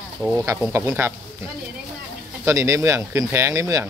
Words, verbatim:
โอ้ครับผมขอบคุณครับตัวนี้ในเมืองขึ้นแพงในเมือง